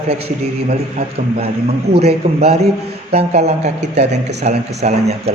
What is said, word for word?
refleksi diri, melihat kembali, mengurai kembali langkah-langkah kita dan kesalahan-kesalahan yang telah